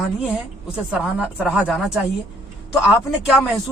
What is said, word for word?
है, उसे सराहना सराहा जाना चाहिए। तो आपने क्या महसूस